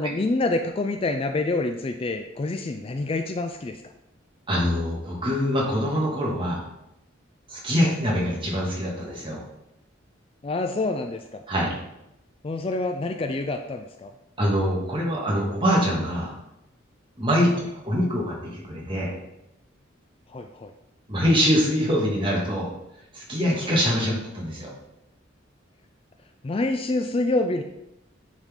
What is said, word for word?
みんなで囲みたい鍋料理について、ご自身何が一番好きですか？あの、僕は子供の頃は、すき焼き鍋が一番好きだったんですよ。ああ、そうなんですか。はい。もうそれは何か理由があったんですか？あの、これは、あの、おばあちゃんが、毎日お肉を買ってきてくれて、はいはい。毎週水曜日になると、すき焼きかしゃぶしゃぶだったんですよ。毎週水曜日